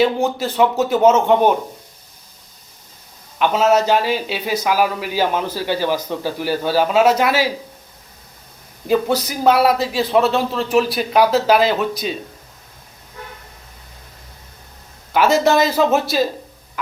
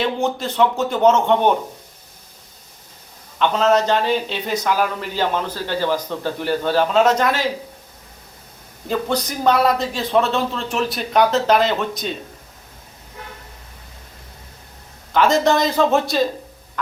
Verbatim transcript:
এই মুহূর্তে সবথেকে বড় খবর, আপনারা জানেন এফ এস আলানো মিডিয়া মানুষের কাছে বাস্তবটা তুলে ধরে। আপনারা জানেন যে পশ্চিমবাংলাতে যে ষড়যন্ত্র চলছে কাদের দ্বারাই হচ্ছে, কাদের দ্বারা এসব হচ্ছে।